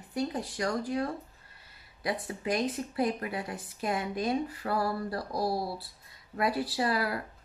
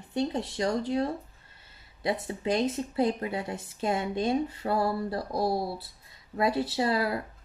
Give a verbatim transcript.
I think I showed you. That's the basic paper that I scanned in from the old register